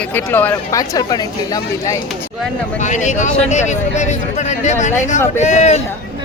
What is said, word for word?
કેટલો વાર પાછળ પણ એટલી લાંબી લાઈન ભગવાનના મંદિરે દર્શન કરવા લાઈનમાં બેઠા